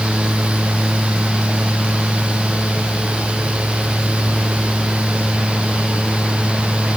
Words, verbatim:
(no speech)